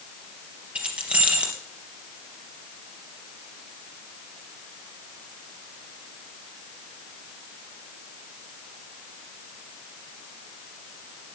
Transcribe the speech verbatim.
(no speech)